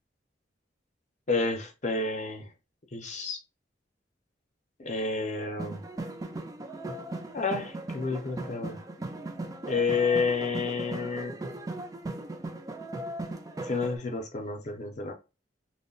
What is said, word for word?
Este, ish, eh, ay, qué película tan buena. Eh, sí, no sé si los conoces, sincero.